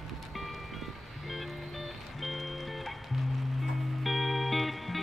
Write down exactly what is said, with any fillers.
(no speech)